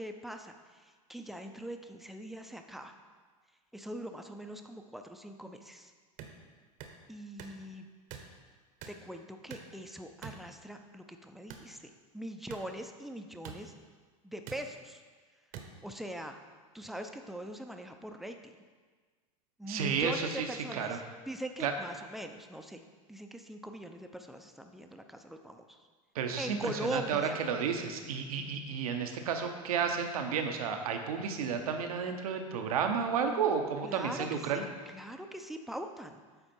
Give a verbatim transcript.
¿Qué pasa? Que ya dentro de quince días se acaba. Eso duró más o menos como cuatro o cinco meses. Y te cuento que eso arrastra lo que tú me dijiste, millones y millones de pesos. O sea, tú sabes que todo eso se maneja por rating. Sí, eso sí, sí, claro. Dicen que claro. Más o menos, no sé, dicen que cinco millones de personas están viendo La Casa de los Famosos. Pero eso es impresionante ahora que lo dices. Y, y, y, y en este caso, ¿qué hacen también? O sea, ¿hay publicidad también adentro del programa o algo? ¿O cómo también se lucran? Claro que sí, pautan.